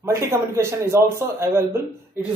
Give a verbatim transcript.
multi communication is also available. It is